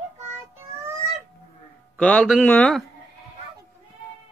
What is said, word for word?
Kaldın mı?